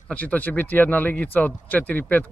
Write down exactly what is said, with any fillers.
Znači to će biti jedna ligica od četiri pet